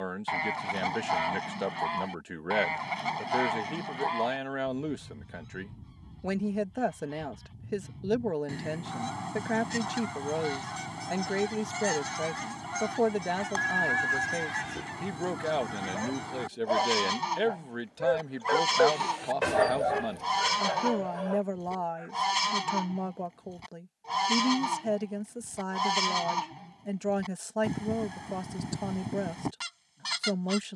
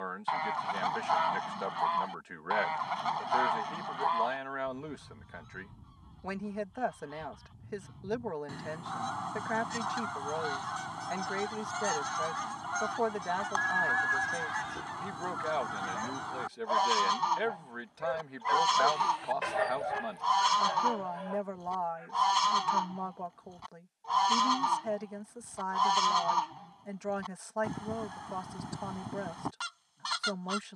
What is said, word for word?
learns and gets his ambition mixed up with number two red, but there's a heap of it lying around loose in the country. When he had thus announced his liberal intention, the crafty chief arose and gravely spread his presence before the dazzled eyes of his hosts. He broke out in a new place every day, and every time he broke out, it cost the house money. A Huron never lies, returned Magua coldly, leaning his head against the side of the lodge and drawing a slight robe across his tawny breast. So motionless